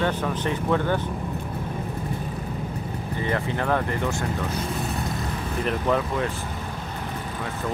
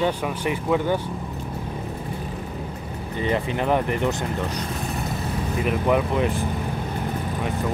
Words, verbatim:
Son seis cuerdas y afinada de dos en dos, y del cual pues nuestro